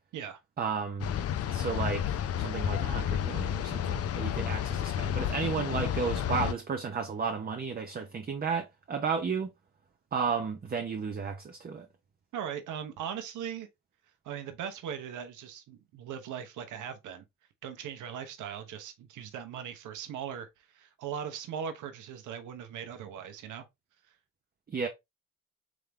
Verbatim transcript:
Yeah. Um, so like something like a hundred million or something that you get access to spend. But if anyone like goes, wow, this person has a lot of money, and they start thinking that about you, um, then you lose access to it. All right. Um, honestly, I mean, the best way to do that is just live life like I have been. Don't change my lifestyle. Just use that money for smaller, a lot of smaller purchases that I wouldn't have made otherwise, you know? Yeah.